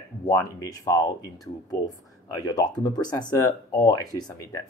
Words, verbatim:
one image file into both uh, your document processor or actually submit that